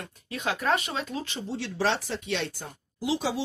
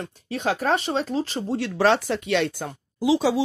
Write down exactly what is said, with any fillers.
Их окрашивать лучше будет браться к яйцам. Луковую